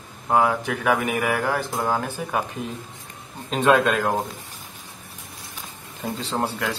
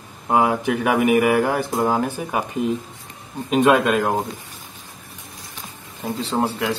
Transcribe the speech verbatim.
चिड़चिड़ा भी नहीं रहेगा। इसको लगाने से काफ़ी इंजॉय करेगा वो भी। Thank you so much guys.